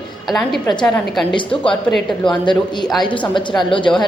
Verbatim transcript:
అలాంటి ప్రచారాన్ని ఖండిస్తూ కార్పొరేటర్లు అందరూ ఈ ఐదు సంవత్సరాల్లో జవహర్